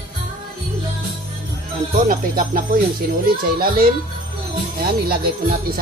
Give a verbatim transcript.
Yan po, na-pick up na po yung sinulid sa ilalim. Ayan, ilagay po natin sa